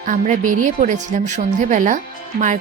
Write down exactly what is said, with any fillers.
আমরা বেরিয়ে পড়েছিলাম সন্ধেবেলা মার্কেট